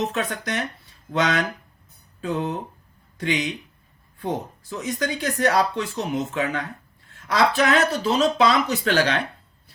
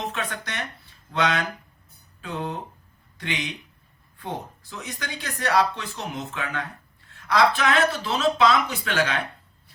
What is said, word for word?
Move कर सकते हैं, वन टू थ्री फोर। सो इस तरीके से आपको इसको मूव करना है। आप चाहें तो दोनों पाम को इस पे लगाएं,